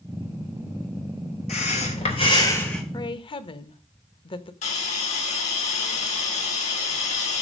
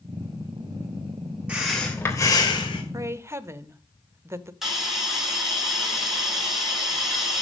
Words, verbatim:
Pray heaven that the